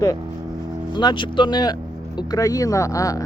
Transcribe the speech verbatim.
То начебто не Україна, а